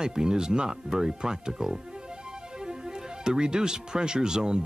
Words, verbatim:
Typing is not very practical. The reduced pressure zone